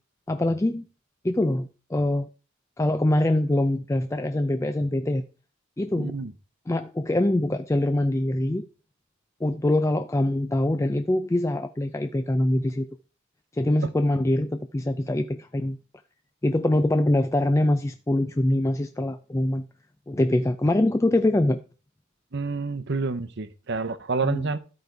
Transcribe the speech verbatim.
Apalagi itu loh, eee, kalau kemarin belum daftar SNBP-SNPT ya, itu Mhm. ma UGM buka jalur mandiri, utul kalau kamu tahu dan itu bisa apply KIPK nanti di situ. Jadi meskipun mandiri tetap bisa di KIPK-in. Itu penutupan pendaftarannya masih sepuluh Juni, masih setelah pengumuman UTBK. Kemarin ikut UTBK nggak? Mmm, belum sih. Kalau kalau rencan